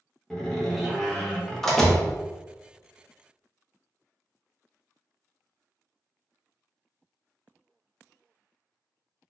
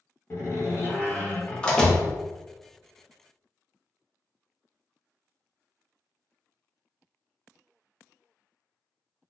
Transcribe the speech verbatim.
(no speech)